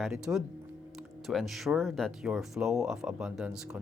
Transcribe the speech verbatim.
Gratitude to ensure that your flow of abundance